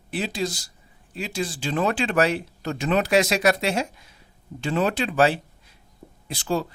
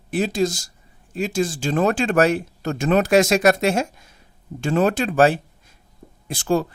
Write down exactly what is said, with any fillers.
it is it is denoted by, तो denote कैसे करते हैं, डिनोटेड बाई, इसको